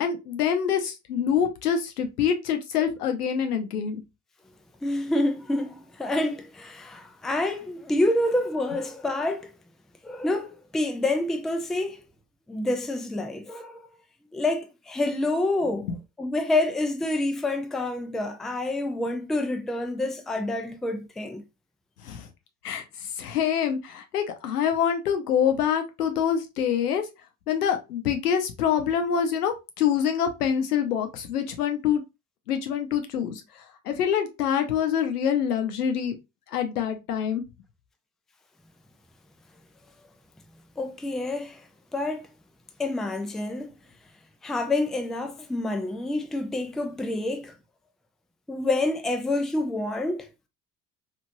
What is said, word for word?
And then this loop just repeats itself again and again. and and do you know the worst part? No, pe- then people say, "This is life." Like, hello, where is the refund counter? I want to return this adulthood thing. Same. Like, I want to go back to those days when the biggest problem was, you know, choosing a pencil box, which one to which one to choose. I feel like that was a real luxury at that time. Okay, but imagine having enough money to take a break whenever you want.